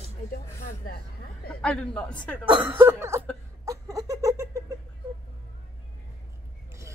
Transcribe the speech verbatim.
I don't have that happen. I did not say the word ship.